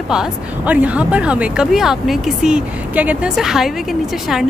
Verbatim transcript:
पास। और यहाँ पर हमें कभी आपने किसी क्या कहते हैं उसे हाईवे के नीचे सैंड